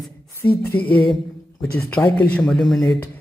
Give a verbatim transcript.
C three A, which is tricalcium aluminate,